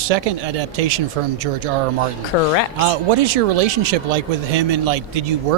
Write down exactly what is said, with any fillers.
Second adaptation from George R R. Martin. Correct. Uh, what is your relationship like with him, and like, did you work